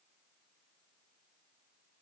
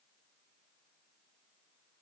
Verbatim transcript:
(no speech)